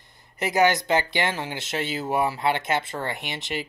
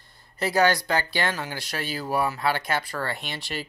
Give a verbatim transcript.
Hey guys, back again. I'm going to show you um, how to capture a handshake